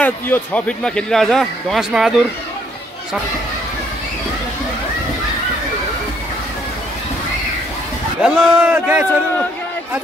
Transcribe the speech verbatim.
यो छ फिटमा खेलिरहेछ ध्वास बहादुर हेलो गाइसहरु